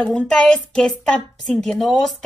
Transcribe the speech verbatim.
La pregunta es, ¿qué está sintiendo Oscar?